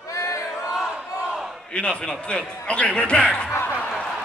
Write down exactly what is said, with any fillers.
Enough, enough. Okay, we're back.